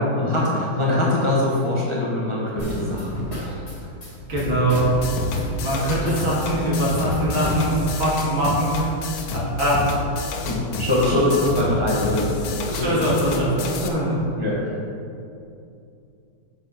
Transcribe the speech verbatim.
Man hat man hatte da so Vorstellungen, man könnte Sachen Genau. Man könnte Sachen über Sachen lassen, Sachen machen. Ah. Schon, schon ist das beim Reisen. Schon ist das. Ja.